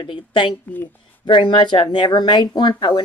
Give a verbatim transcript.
Thank you very much. I've never made one. I would